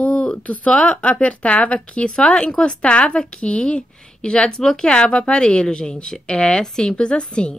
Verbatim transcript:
Tu, tu só apertava aqui, só encostava aqui e já desbloqueava o aparelho, gente. É simples assim.